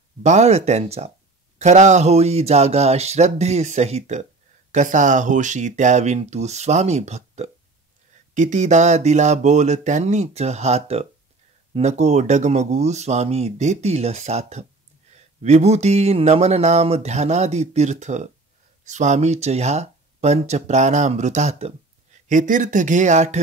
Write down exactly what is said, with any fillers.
बाळ त्यांचा खरा होई जागा श्रद्धे सहित, कसा होशी त्याविन तू स्वामी भक्त. कितीदा दिला बोल त्यांनीच हात, नको डगमगू स्वामी देतील साथ. विभूती नमन नाम ध्यानादी तीर्थ, स्वामीच ह्या पंच प्राणामृतात. हे तीर्थ घे आठ